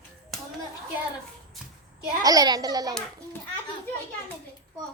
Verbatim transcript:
ഒന്ന് കേറ്. അല്ല രണ്ടല്ലല്ലോ.